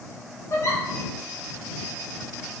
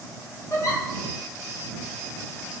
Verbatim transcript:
(no speech)